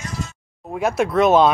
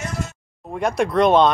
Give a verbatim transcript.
We got the grill on.